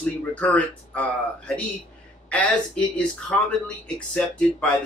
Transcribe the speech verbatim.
recurrent uh, hadith, as it is commonly accepted by the